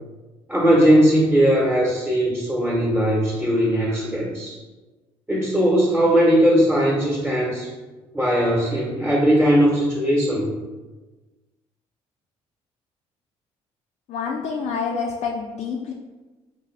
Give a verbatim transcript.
Emergency care has saved so many lives during accidents. It shows how medical science stands by us in every kind of situation. One thing I respect deeply